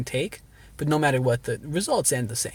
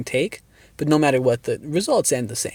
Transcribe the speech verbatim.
take, but no matter what, the results end the same.